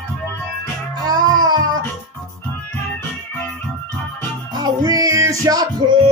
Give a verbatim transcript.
I, I wish I could.